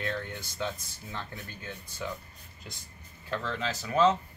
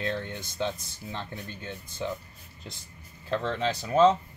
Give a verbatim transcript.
areas, that's not going to be good. So just cover it nice and well.